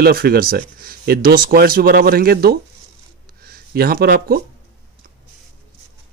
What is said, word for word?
scalar figures है, ये दो स्क्वायर्स भी बराबर रहेंगे दो, यहाँ पर आपको